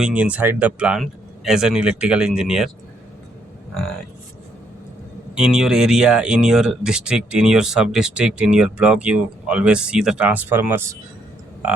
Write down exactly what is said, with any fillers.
inside the plant as an electrical engineer. Uh, in your area, in your district, in your sub district, in your block, you always see the transformers